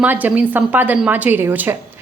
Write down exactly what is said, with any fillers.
માં જમીન સંપાદનમાં જઈ રહ્યો છે।